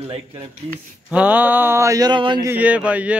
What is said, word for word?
Like करें please. हाँ ये रमन की ये भाई ये